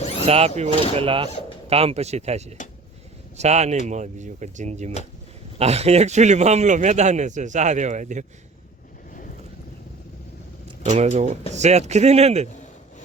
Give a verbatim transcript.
ચા પીવો પેલા કામ પછી થશે. ચા નહીં મળે બીજું કે જિંદગીમાં. આ એકચ્યુઅલી મામલો મેદાને છે, ચા રહેવા દે. અમે તો સેહત કીધી ને અંદર